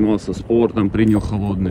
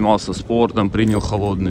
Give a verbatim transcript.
занимался спортом, принял холодный